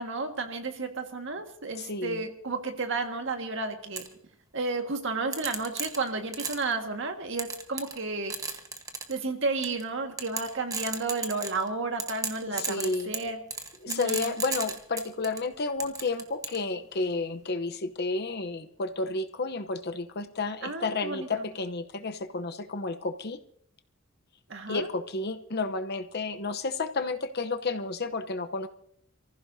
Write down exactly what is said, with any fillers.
¿no? También de ciertas zonas, Sí. este, como que te da, ¿no? La vibra de que, eh, justo, ¿no? Es en la noche cuando ya empiezan a sonar y es como que se siente ahí, ¿no? Que va cambiando el ho la hora tal, ¿no? El Sí. atardecer. Ujú. Sabía bueno, particularmente hubo un tiempo que que que visité Puerto Rico, y en Puerto Rico está esta Ah, qué ranita bonito. pequeñita que se conoce como el coquí. Y el Ajá. coquí normalmente, no sé exactamente qué es lo que anuncia porque no conozco